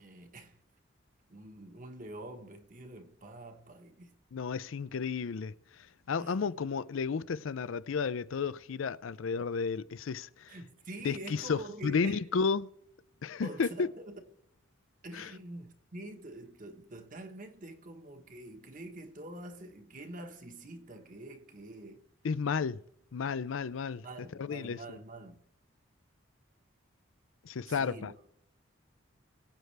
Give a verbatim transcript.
eh, un, un león vestido de papa. Y, No, es increíble. A- Amo como le gusta esa narrativa de que todo gira alrededor de él. Eso es de sí, es como que esquizofrénico. total, sí, to- to- totalmente es como que cree que todo hace, qué narcisista que es, que Es mal, mal, mal, mal. Es mal, mal, terrible eso. mal, mal. Se zarpa. Sí,